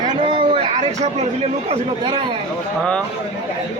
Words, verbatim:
কেন ওই আরেক সাপ্লার ছিল লোক ছিল তারা হ্যাঁ